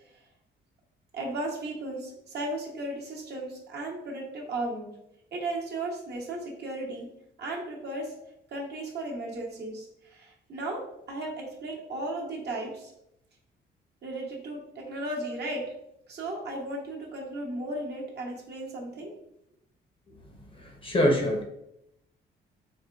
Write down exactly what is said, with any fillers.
advanced weapons, cybersecurity systems, and protective armor. It ensures national security and prepares countries for emergencies. Now, I have explained all of the types related to technology, right? So, I want you to conclude more in it and explain something. Sure, sure.